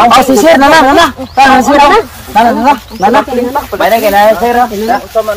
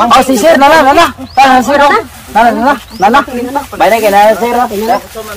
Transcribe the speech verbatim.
Oh, si sir, nana, nana. Ah, sir. Nana, nana, nana. Kaya na, kaya na, sir.